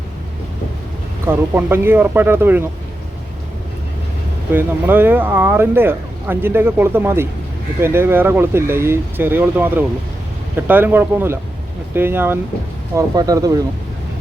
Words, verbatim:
കറുപ്പുണ്ടെങ്കിൽ ഉറപ്പായിട്ട് അടുത്ത് വിഴുങ്ങും. ഇപ്പോൾ നമ്മളൊരു ആറിൻ്റെ അഞ്ചിൻ്റെ ഒക്കെ കൊളുത്ത് മതി. ഇപ്പോൾ എൻ്റെ വേറെ കൊളുത്തില്ല, ഈ ചെറിയ കൊളുത്ത് മാത്രമേ ഉള്ളൂ. എട്ടായാലും കുഴപ്പമൊന്നുമില്ല. ഇട്ട് കഴിഞ്ഞാൽ അവൻ ഉറപ്പായിട്ട് അടുത്ത് വിഴുങ്ങും.